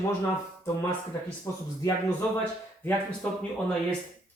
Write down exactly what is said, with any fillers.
Można tą maskę w jakiś sposób zdiagnozować, w jakim stopniu ona jest